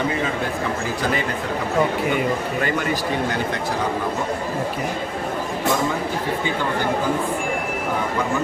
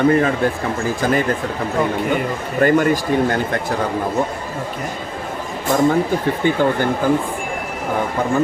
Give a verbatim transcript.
Tamil Nadu base company, Chennai based company. Primary steel manufacturer ನಾವು. Okay. Per month fifty thousand tons per month